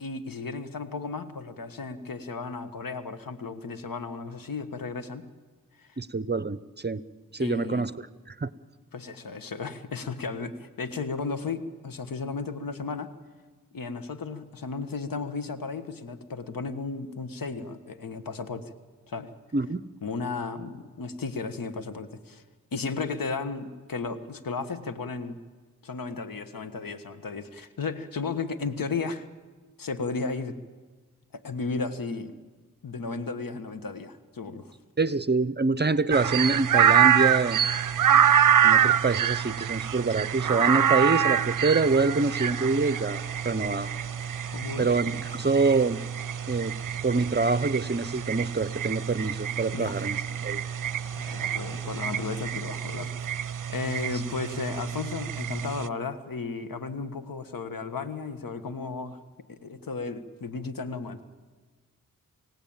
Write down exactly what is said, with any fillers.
Y, y si quieren estar un poco más, pues lo que hacen es que se van a Corea, por ejemplo, un fin de semana o una cosa así, y después regresan. Y después vuelven. Sí, sí, yo me conozco. Y pues eso, eso, eso que de hecho yo cuando fui, o sea, fui solamente por una semana y a nosotros, o sea, no necesitamos visa para ir, pues, sino, pero te ponen un, un sello en el pasaporte, ¿sabes? Ujú. Como una, un sticker así en el pasaporte. Y siempre que te dan, que lo, que lo haces, te ponen, son noventa días, noventa días, noventa días. Entonces, supongo que, que en teoría se podría ir a vivir así de noventa días en noventa días, supongo. Sí, sí, sí. Hay mucha gente que lo hace en, en Tailandia, en otros países así que son súper baratos. Se van al país, a la frontera, vuelven el siguiente día y ya renovado. Pero en mi caso, eh, por mi trabajo, yo sí necesito mostrar que tengo permiso para trabajar en este país. Por la naturaleza que trabajo, claro. Eh, pues eh, Alfonso, encantado, la verdad, y aprendí un poco sobre Albania y sobre cómo eh, esto del de digital nomad.